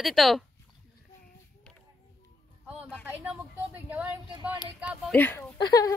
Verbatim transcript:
Dito. Oh, makainom og tubig, nawalan kay ba ni kabaw dito.